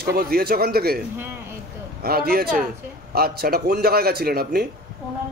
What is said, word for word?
খবর দিয়েছে ওখান থেকে? হ্যাঁ এই তো। হ্যাঁ দিয়েছে। আচ্ছা, এটা কোন জায়গায় গেছিলেন আপনি?